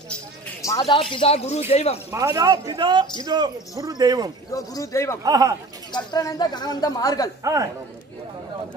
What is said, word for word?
माता पिता गुरु दैवम माता पिता इदो गुरु दैवम इदो गुरु दैवम कट्टनेंद गणवंत मार्गल